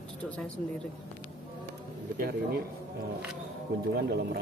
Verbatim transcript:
cucu saya sendiri. Jadi hari ini uh, kunjungan dalam